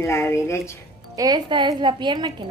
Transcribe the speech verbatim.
La derecha. Esta es la pierna que no.